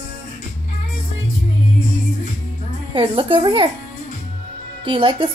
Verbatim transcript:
Here, look over here. Do you like this